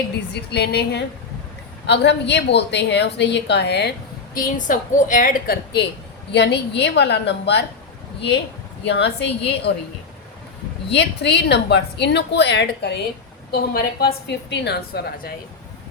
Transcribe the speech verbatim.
Digit लेने हैं। अगर हम ये बोलते हैं, उसने ये कहा है कि इन सबको ऐड करके, यानी ये वाला नंबर, ये यहाँ से ये और ये ये थ्री नंबर्स, इनको ऐड करें तो हमारे पास फिफ्टीन आंसर आ जाए।